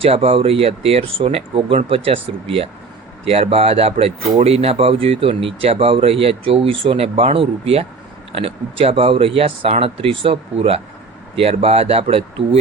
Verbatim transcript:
ઊંચા ભાવ રહ્યા તેરસો ને ઓગણપચાસ રૂપિયા। ત્યારબાદ આપણે ચોળીના ભાવ જોઈએ તો નીચા ભાવ રહ્યા ચોવીસો ને બાણું રૂપિયા અને ઊંચા ભાવ રહ્યા સાડત્રીસો પૂરા। ત્યારબાદ આપણે તુવેર